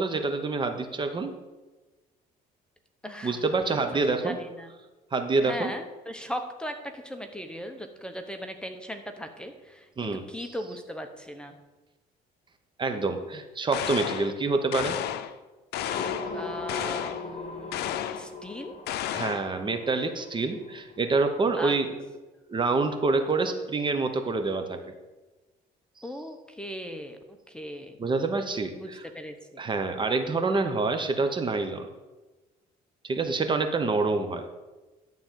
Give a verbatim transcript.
যেটাতে তুমি হাত দিচ্ছ এখন? বুঝতে পারছো? হাত দিয়ে দেখো, জানি না। হাত দিয়ে দেখো। হ্যাঁ, মানে শক্ত একটা কিছু মেটেরিয়াল যাতে মানে টেনশনটা থাকে, হুম, কিন্তু কি তো বুঝতে পারছি না। একদম শক্ত মেটেরিয়াল কি হতে পারে? স্টিল। হ্যাঁ, মেটালিক স্টিল। এটার ওপর ওই রাউন্ড করে করে স্প্রিং এর মতো করে দেওয়া থাকে। ওকে, ওকে, বোঝাতে পারছি? বুঝতে পেরেছি। হ্যাঁ, আরেক ধরনের হয়, সেটা হচ্ছে নাইলন। ঠিক আছে, সেটা অনেকটা নরম হয়।